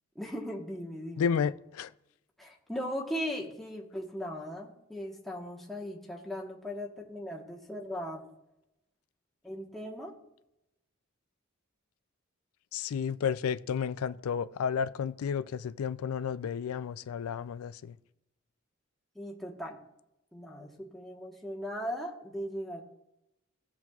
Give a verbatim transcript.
Dime, dime. Dime. No, que, que pues nada, que estamos ahí charlando para terminar de cerrar el tema. Sí, perfecto, me encantó hablar contigo, que hace tiempo no nos veíamos y hablábamos así. Y total, nada, súper emocionada de llegar